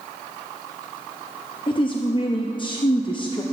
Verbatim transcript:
It is really too distressing.